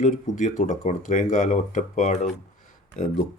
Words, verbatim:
ഒരു പുതിയ തുടക്കമാണ്. ഇത്രയും കാലം ഒറ്റപ്പാടും ദുഃഖ